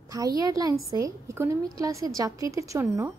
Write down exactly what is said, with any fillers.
থাই এয়ারলাইন্সে economy ক্লাসের যাত্রীদের জন্য